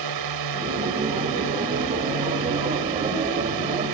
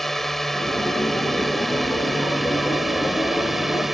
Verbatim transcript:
(no speech)